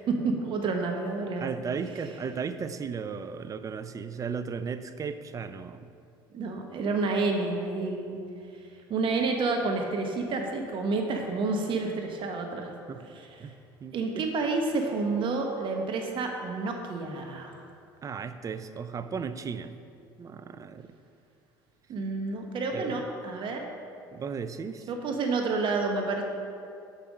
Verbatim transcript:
Otro navegador. Altavista, Altavista sí lo, lo conocí, ya el otro Netscape ya no. No, era una N, una N toda con estrellitas y cometas como un cielo estrellado atrás. ¿En qué país se fundó la empresa Nokia? Ah, esto es o Japón o China. Madre. No, creo que no. A ver. ¿Vos decís? Yo puse en otro lado, me parece.